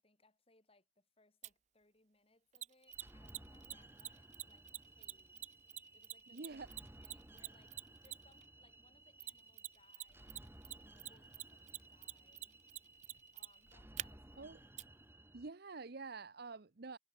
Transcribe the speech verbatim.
think I played like the first like thirty minutes of it. It was like the yeah. Where like there's some like one of the animals died, um, died. Um, oh, yeah, yeah. Um, no.